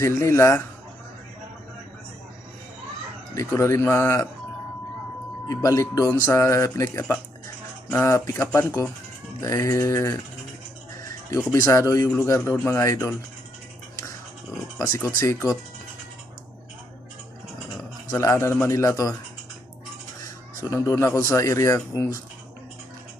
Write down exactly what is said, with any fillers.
nila. Hindi ko na rin ma ibalik doon sa pick na pick upan ko dahil hindi ko kabisado yung lugar doon mga idol. So, pasikot-sikot. Uh, Salaanan naman nila to. So nandun ako sa area kung